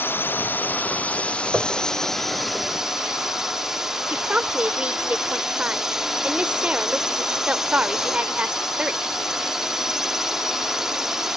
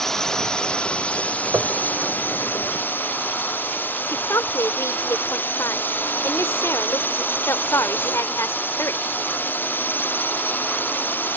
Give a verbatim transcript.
He promptly agreed to the appointed time, and Miss Sarah looked as if she felt sorry she hadn't asked for thirty.